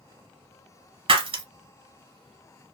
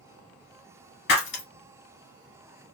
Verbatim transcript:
(no speech)